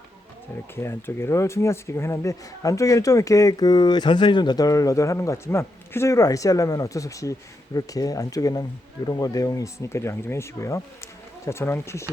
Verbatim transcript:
자, 이렇게 안쪽에를 충전할 수 있게끔 해놨는데, 안쪽에는 좀 이렇게 그 전선이 좀 너덜너덜하는 것 같지만 퓨저유로 알씨 하려면 어쩔 수 없이 이렇게 안쪽에는 이런 거 내용이 있으니까 양해 좀 해주시고요. 자, 전원 킷이